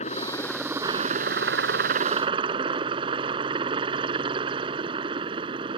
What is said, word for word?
(no speech)